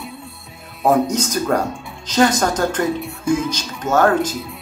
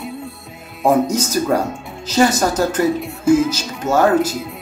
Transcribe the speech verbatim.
On Instagram, Share Starter Trade huge popularity.